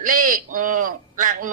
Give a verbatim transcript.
เลขหลัก